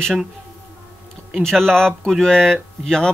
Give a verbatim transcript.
इंशाल्लाह आपको जो है यहाँ